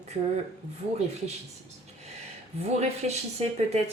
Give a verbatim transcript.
que vous réfléchissez. Vous réfléchissez peut-être